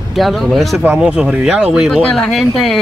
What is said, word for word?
Ya lo como ese famoso río. Ya lo vimos. La gente